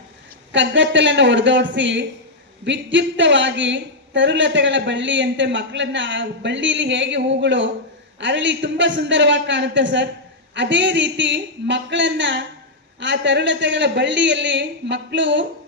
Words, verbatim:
ಕಗ್ಗತ್ತಲನ್ನು ಹೊಡೆದೋಡಿಸಿ ವಿದ್ಯುಕ್ತವಾಗಿ ತರುಲತೆಗಳ ಬಳ್ಳಿಯಂತೆ ಮಕ್ಕಳನ್ನ ಬಳ್ಳಿಲಿ ಹೇಗೆ ಹೂಗಳು ಅರಳಿ ತುಂಬಾ ಸುಂದರವಾಗಿ ಕಾಣುತ್ತೆ ಸರ್, ಅದೇ ರೀತಿ ಮಕ್ಕಳನ್ನ ಆ ತರುಲತೆಗಳ ಬಳ್ಳಿಯಲ್ಲಿ ಮಕ್ಕಳು